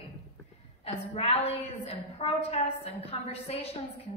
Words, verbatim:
As rallies and protests and conversations continue